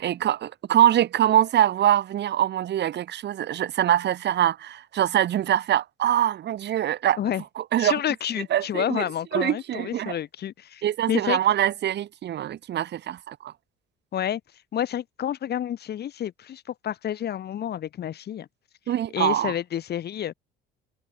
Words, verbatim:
Et quand, quand j'ai commencé à voir venir, oh mon Dieu, il y a quelque chose, je- ça m'a fait faire un, genre ça a dû me faire faire, oh mon Dieu, là, Ouais, pourquoi, genre sur le qu'est-ce qui s'est cul, tu passé? vois? Ouais, Vraiment, sur quand le même cul. tomber sur le cul. Et ça, Mais c'est c'est vrai que vraiment la série qui m'a qui m'a fait faire ça, quoi. ouais, moi, c'est vrai que quand je regarde une série, c'est plus pour partager un moment avec ma fille. Oui, Et ça va oh, être des séries.